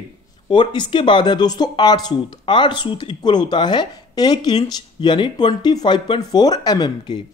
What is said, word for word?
और इसके बाद है दोस्तों आठ सूत। आठ सूत इक्वल होता है एक इंच यानी पच्चीस पॉइंट चार एम एम के।